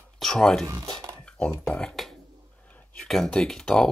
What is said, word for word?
trident on back. You can take it out.